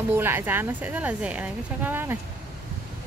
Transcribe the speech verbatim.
Bù lại giá nó sẽ rất là rẻ này cho các bác này.